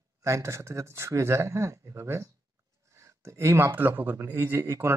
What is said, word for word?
লাইনটার সাথে যাতে ছুঁয়ে যায়, হ্যাঁ এভাবে। তো এই মাপটা লক্ষ্য করবেন, এই যে এই কোণাটা